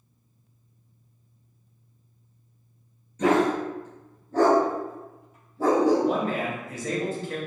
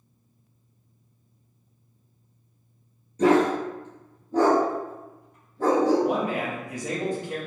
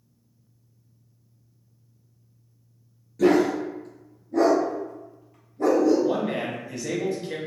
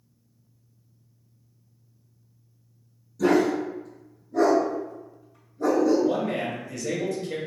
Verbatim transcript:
One man is able to carry